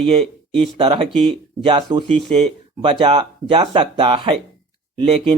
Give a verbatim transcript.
ये इस तरह की जासूसी से बचा जा सकता है। लेकिन